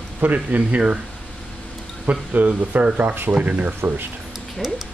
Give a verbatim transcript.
put it in here, put the, the ferric oxalate in there first. Okay.